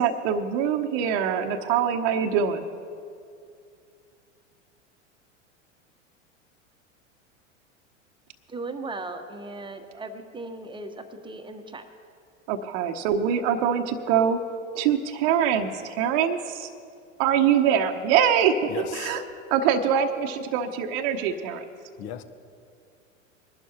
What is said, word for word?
At the room here. Natalie, how you doing? Doing well, and everything is up to date in the chat. Okay, so we are going to go to Terrence. Terrence, are you there? Yay! Yes. Okay, do I have permission to go into your energy, Terrence? Yes.